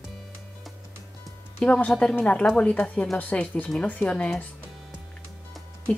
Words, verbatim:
Y vamos a terminar la bolita haciendo seis disminuciones y